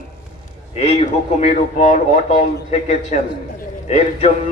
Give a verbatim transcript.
এই হুকুমের উপর অটল থেকেছেন। এর জন্য